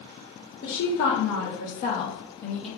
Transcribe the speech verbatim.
But she thought not of herself, and he